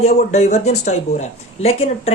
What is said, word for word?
वो divergence type हो रहा है, लेकिन